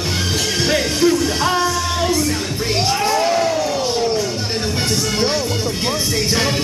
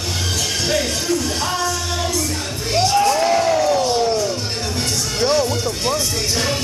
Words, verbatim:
Oh! Yo, what the fuck?